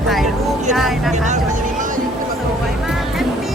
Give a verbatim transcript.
ถ่ายรูปได้นะคะจุดนี้สวยมากแฮปปี้